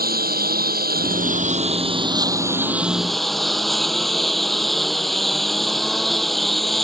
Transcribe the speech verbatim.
(no speech)